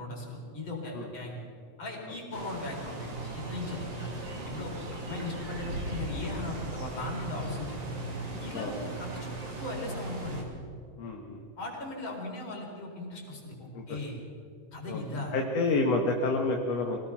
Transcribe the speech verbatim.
production ఇదొక gang. అలాగే ఈ కుర్రోడ్ గ్యాంగ్ ఇతను ఏం చెప్తున్నారంటే ఇప్పుడు మేము ఇష్టపడేటప్పుడు నేను ఏ వాళ్ళ దాంట్లో అవసరం ఇలా చుట్టూ వెళ్ళేస్తా ఉంటుంది. ఆటోమేటిక్గా వినే వాళ్ళకి ఒక ఇంట్రెస్ట్ వస్తుంది. ఓకే కథ ఇదా. అయితే ఈ మధ్య కాలంలో ఎక్కువగా